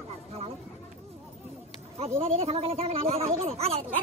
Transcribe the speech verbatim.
धीरे धीरे समों के लिए बना ली